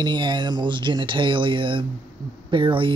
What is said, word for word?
Any animal's genitalia barely